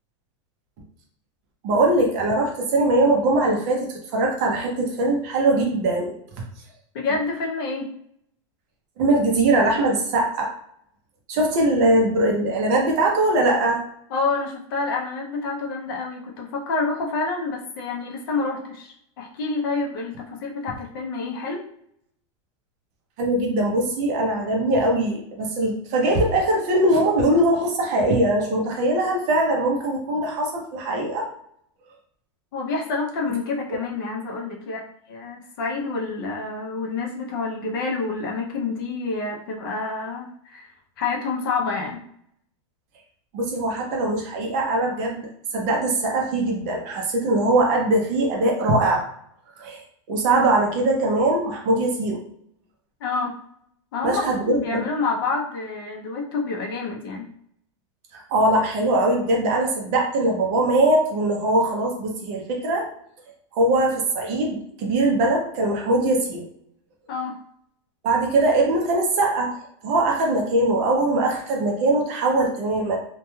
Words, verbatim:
بقول لك انا رحت السينما يوم الجمعه اللي فاتت واتفرجت على حته فيلم حلو جدا. بجد فيلم ايه؟ فيلم الجزيره لاحمد السقا. شفتي ال- ال- الاعلانات بتاعته ولا لا؟ اه انا شفتها، الاعلانات بتاعته جامده قوي، كنت بفكر اروحه فعلا بس يعني لسه ما روحتش. احكي لي طيب التفاصيل بتاعه الفيلم ايه؟ حلو. حلو جدا. بصي انا عجبني قوي، بس اتفاجئت في اخر الفيلم ان هم بيقولوا ان هو قصه حقيقيه. انا مش متخيله هل فعلا ممكن يكون ده حصل في الحقيقه. هو بيحصل اكتر من كده كمان، يعني عايزه اقول لك يعني الصعيد وال... والناس بتوع الجبال والاماكن دي بتبقى حياتهم صعبه يعني. بصي هو حتى لو مش حقيقه انا بجد صدقت السقا فيه جدا، حسيت ان هو ادى فيه اداء رائع. وساعده على كده كمان محمود ياسين. اه، ما هما مشهد اصلا بيعملوا مع بعض دويتو بيبقى جامد يعني. اه لا حلو قوي بجد. انا صدقت ان باباه مات وان هو خلاص. بصي هي الفكره، هو في الصعيد كبير البلد كان محمود ياسين. اه. بعد كده ابنه كان السقا، فهو اخد مكانه. اول ما اخد مكانه تحول تماما.